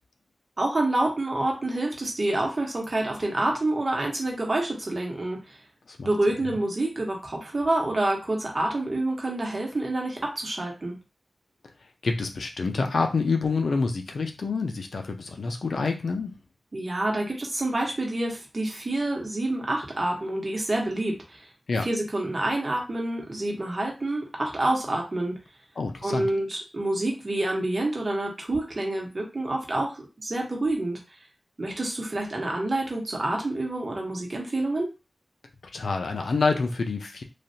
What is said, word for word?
Auch an lauten Orten hilft es, die Aufmerksamkeit auf den Atem oder einzelne Geräusche zu lenken. Das macht Beruhigende Sinn. Musik über Kopfhörer oder kurze Atemübungen können da helfen, innerlich abzuschalten. Gibt es bestimmte Artenübungen oder Musikrichtungen, die sich dafür besonders gut eignen? Ja, da gibt es zum Beispiel die, die vier sieben acht Atmung, die ist sehr beliebt. Ja. Vier Sekunden einatmen, sieben halten, acht ausatmen. Oh, interessant. Und Musik wie Ambient oder Naturklänge wirken oft auch sehr beruhigend. Möchtest du vielleicht eine Anleitung zur Atemübung oder Musikempfehlungen? Total. Eine Anleitung für die